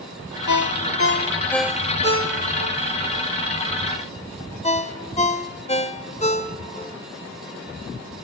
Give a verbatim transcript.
(no speech)